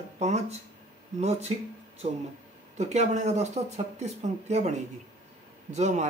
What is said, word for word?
पाँच नौ छिक चौवन। तो क्या बनेगा दोस्तों, छत्तीस पंक्तियां बनेगी, जो हमारे